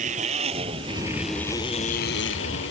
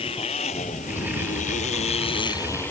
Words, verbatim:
(no speech)